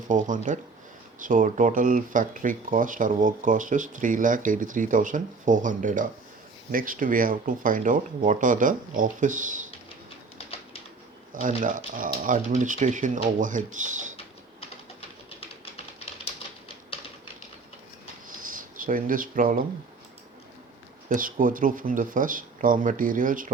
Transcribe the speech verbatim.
four hundred. So total factory cost or work cost is three lakh eighty-three thousand four hundred. Next we have to find out what are the office and uh, administration overheads. So in this problem, let's go through from the first: raw materials,